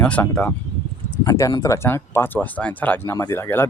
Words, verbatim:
सांगता आणि त्यानंतर अचानक पाच वाजता यांचा राजीनामा दिला गेला.